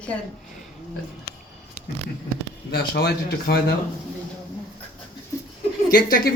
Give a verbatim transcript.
দাও সবাই একটু খাওয়াই দাও কেকটা কি